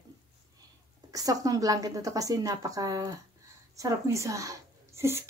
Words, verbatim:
saktong blanket na to kasi napaka sarap niya sa, sa